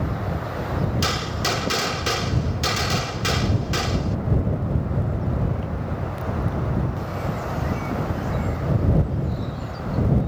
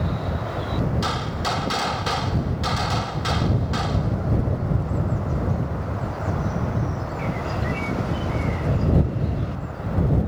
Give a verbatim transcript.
(no speech)